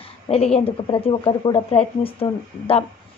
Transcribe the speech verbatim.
వెలిగేందుకు ప్రతి ఒక్కరు కూడా ప్రయత్నిస్తుందాం.